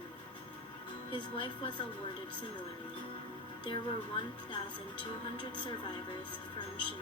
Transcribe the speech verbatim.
His wife was awarded similarly. There were one thousand two hundred survivors from Shinto.